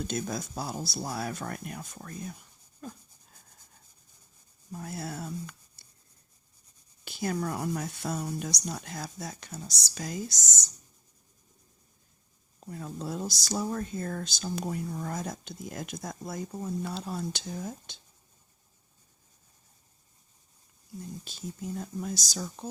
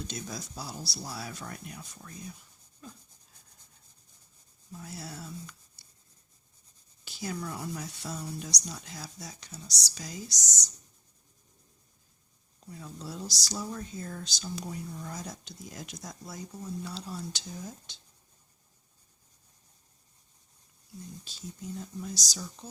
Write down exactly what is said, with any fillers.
to do both bottles live right now for you. My um, camera on my phone does not have that kind of space. Going a little slower here, so I'm going right up to the edge of that label and not onto it. And then keeping up my circle.